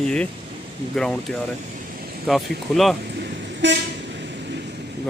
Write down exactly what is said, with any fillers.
ये ग्राउंड तैयार है, काफ़ी खुला